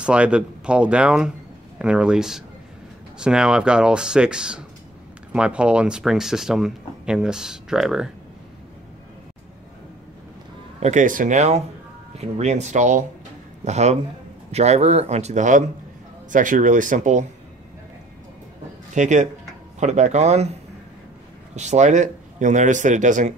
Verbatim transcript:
Slide the pawl down and then release. So now I've got all six of my pawl and spring system in this driver. Okay, so now you can reinstall the hub driver onto the hub. It's actually really simple. Take it, put it back on, just slide it. You'll notice that it doesn't